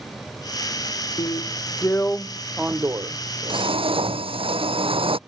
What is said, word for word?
Still on door.